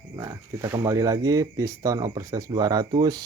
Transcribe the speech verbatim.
Nah, kita kembali lagi piston oversize dua ratus.